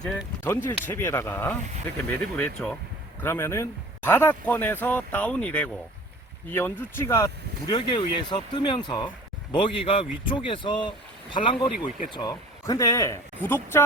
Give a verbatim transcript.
이렇게 던질 채비에다가 이렇게 매듭을 했죠. 그러면은 바닥권에서 다운이 되고 이 연주찌가 부력에 의해서 뜨면서 먹이가 위쪽에서 팔랑거리고 있겠죠. 근데 구독자